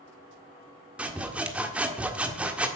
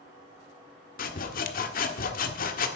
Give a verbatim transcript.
(no speech)